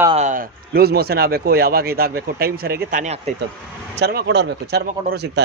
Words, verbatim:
Loose motion ಆಗಬೇಕು, ಯಾವಾಗ ಇದಾಗಬೇಕು, time ಸರಿಯಾಗಿ ತಾನೇ ಆಗ್ತೈತದು. ಚರ್ಮ ಕೊಡೋರ್ಬೇಕು, ಚರ್ಮ ಕೊಡೋರು ಸಿಗ್ತಾರೆ.